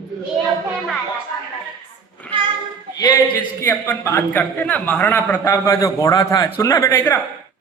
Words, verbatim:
ये जिसकी अपन बात करते हैं ना, महाराणा प्रताप का जो घोड़ा था, सुनना बेटा इधर